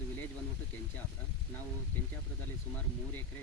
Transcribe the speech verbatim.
Village ಬಂದ್ಬಿಟ್ಟು ಕೆಂಚಾಪುರ. ನಾವು ಕೆಂಚಾಪುರದಲ್ಲಿ ಸುಮಾರು ಮೂರು ಎಕರೆ